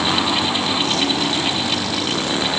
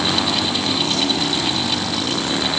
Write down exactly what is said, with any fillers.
(no speech)